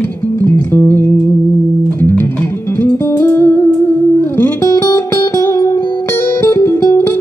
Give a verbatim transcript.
(no speech)